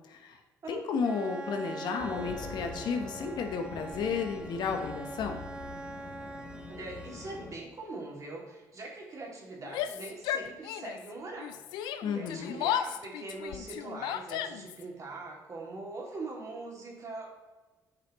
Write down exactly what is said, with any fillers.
Tem como planejar momentos criativos sem perder o prazer e virar obrigação? Olha, isso é bem comum, viu? Já que a criatividade nem mister sempre segue Innes, um you horário. seem to be Uhum. Criar lost pequenos between two rituais antes de mountains. pintar, como ouvir uma música